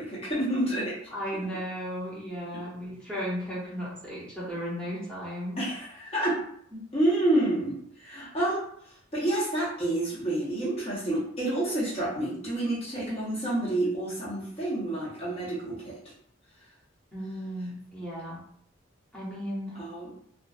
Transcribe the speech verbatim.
couldn't it? I know, yeah, we throwing coconuts at each other in no time. mm. um, but yes, that is really interesting. It also struck me, do we need to take along somebody or something like a medical kit? Mm, yeah, I mean... Um,